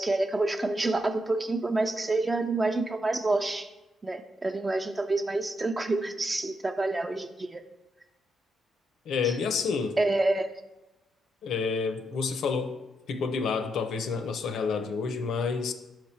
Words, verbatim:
que ele acabou ficando de lado um pouquinho, por mais que seja a linguagem que eu mais goste, né? É a linguagem talvez mais tranquila de se trabalhar hoje em dia. É, e assim, é... É, você falou, ficou de lado talvez na, na sua realidade hoje, mas